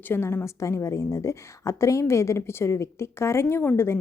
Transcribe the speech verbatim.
എന്നാണ് മസ്താനി പറയുന്നത്. അത്രയും വേദനിപ്പിച്ച ഒരു വ്യക്തി കരഞ്ഞുകൊണ്ട് തന്നെ